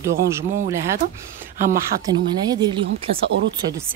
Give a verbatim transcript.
دو رونجمون ولا هذا هما حاطينهم هنايا داير ليهم ثلاثة اورو تسعة وتسعين.